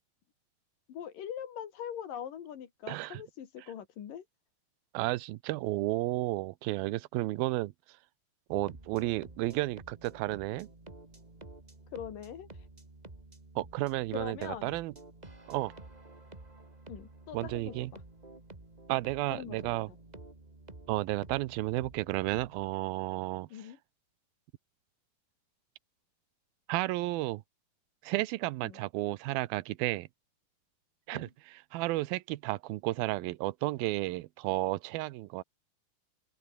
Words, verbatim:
뭐 일 년만 살고 나오는 거니까 참을 수 있을 것 같은데? 아, 진짜? 오, 오케이, 알겠어. 그럼 이거는, 어, 우리 의견이 각자 다르네. 그러네. 어, 그러면 이번에 내가 그러면, 다른, 어, 응, 또 먼저 다른 거 얘기해. 줘봐. 아, 내가, 다른 거 내가, 줘봐. 어, 내가 다른 질문 해볼게. 그러면, 어, 응, 하루 세 시간만 응. 자고 살아가기 대 하루 세 끼 다 굶고 살아가기. 어떤 게 더 최악인 것 같아?